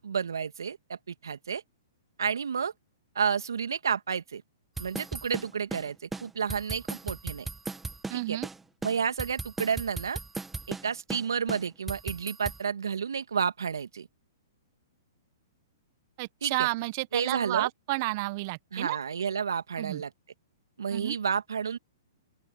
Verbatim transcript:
बनवायचे त्या पिठाचे आणि मग अ, सुरीने कापायचे. म्हणजे तुकडे-तुकडे करायचे. खूप लहान नाही, खूप मोठे नाही. हं, ठीक आहे. हं. मग ह्या सगळ्या तुकड्यांना ना, एका स्टीमरमध्ये किंवा इडली पात्रात घालून एक वाफ आणायची. ठीक आहे. अच्छा, म्हणजे हे त्याला झालं वाफ पण आणावी लागते ना? हां, याला वाफ हं, आणायला हं. लागते. मग हं, हं. ही वाफ आणून